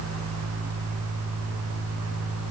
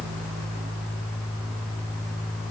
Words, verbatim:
(no speech)